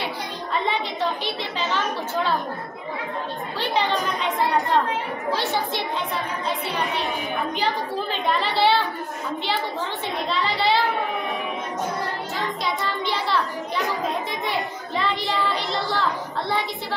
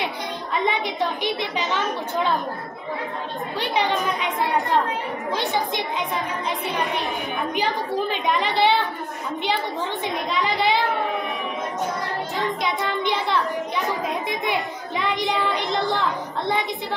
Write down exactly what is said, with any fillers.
अल्लाह के तौहीद के पैगाम को छोड़ा हो। कोई पैगंबर ऐसा न था, कोई शख्सियत ऐसा ऐसी न थी। अंबिया को कुएं में डाला गया, अंबिया को घरों से निकाला गया। जुर्म क्या था अंबिया का? क्या वो कहते थे ला इलाहा इल्लल्लाह, अल्लाह के सिवा